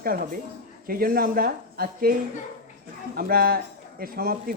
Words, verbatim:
হবে, সেই জন্য আমরা আজকেই আমরা এর সমাপ্তি